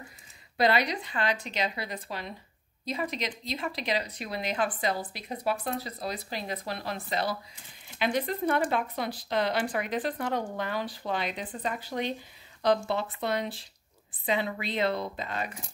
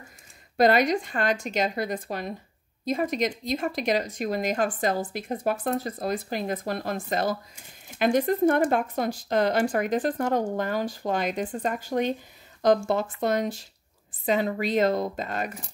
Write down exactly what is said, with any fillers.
But I just had to get her this one. You have to get you have to get it too when they have sales, because Box Lounge is always putting this one on sale. And this is not a Box Lounge, uh, I'm sorry, this is not a lounge fly. This is actually a Box Lounge Sanrio bag.